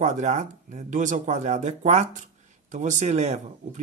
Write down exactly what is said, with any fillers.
quadrado, né? dois ao quadrado é quatro, então você eleva o